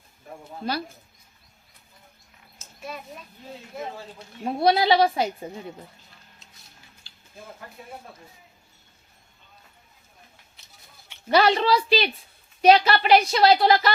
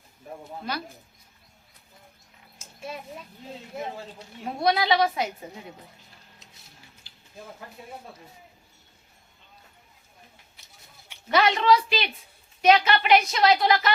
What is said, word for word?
मग मग उन्हाला बसायचं घडीभर. घाल रोज तीच त्या कपड्यांशिवाय तुला